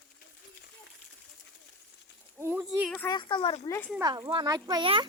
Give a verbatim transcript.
Музей қаяқталар білесің ба? Бұған айтпай, ә?